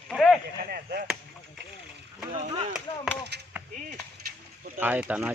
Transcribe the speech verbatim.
Ay tanah